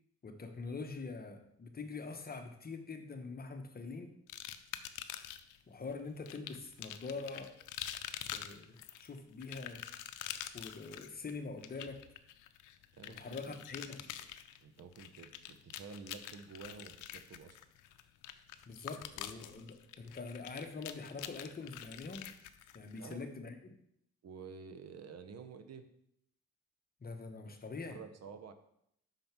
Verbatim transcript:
والتكنولوجيا بتجري اسرع بكتير جدا مما احنا متخيلين. وحوار ان انت تلبس نظارة تشوف بيها والسينما قدامك وتحركها بشيء انت ممكن تتفاهم اللابتوب جواها وتشوف اصلا. بالظبط. انت عارف ان هم بيحركوا الايكونز بعينيهم، يعني بيسلكت بعينيهم وعينيهم وايديهم. ده ده ده مش طبيعي. تحرك صوابعك